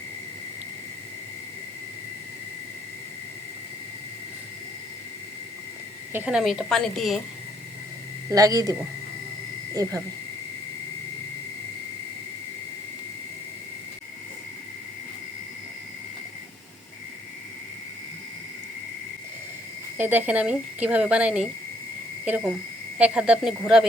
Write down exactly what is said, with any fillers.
এখানে আমি এটা পানি দিয়ে লাগিয়ে দেব এইভাবে। এই দেখেন আমি কিভাবে বানাই নিই, এরকম এক হাতে আপনি ঘোরাবেন।